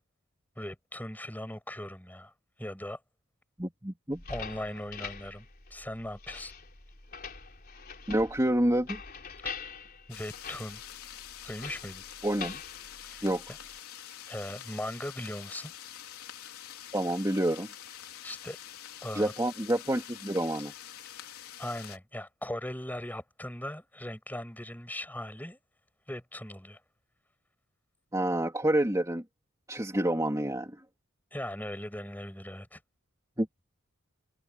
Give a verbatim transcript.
Webtoon falan okuyorum ya. Ya da online oyun oynarım. Sen ne yapıyorsun? Ne okuyorum dedin? Webtoon. Duymuş muydun? O ne? Yok. E, manga biliyor musun? Tamam, biliyorum. İşte e, Japon Japon çizgi romanı. aynen. Ya Koreliler yaptığında renklendirilmiş hali Webtoon oluyor. Ha, Korelilerin çizgi romanı yani. Yani öyle denilebilir, evet.